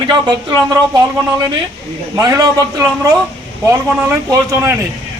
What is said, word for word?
ఇంకా భక్తులందరూ పాల్గొనాలని, మహిళా భక్తులందరూ పాల్గొనాలని కోరుతున్నాను.